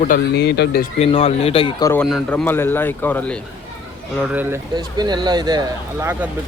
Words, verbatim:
ಅಲ್ಲಿ ನೀಟಾಗಿ ಡಸ್ಟ್ಬಿನ್ನು ಅಲ್ಲಿ ನೀಟಾಗಿ ಇಕ್ಕವ್ರು ಒಂದೊಂದು ಡ್ರಮ್ಮಲ್ಲೆಲ್ಲ ಇಕ್ಕವ್ರಲ್ಲಿ ನೋಡ್ರಿ ಅಲ್ಲಿ ಡಸ್ಟ್ಬಿನ್ ಎಲ್ಲ ಇದೆ ಅಲ್ಲಿ ಹಾಕೋದು ಬಿಟ್ಟು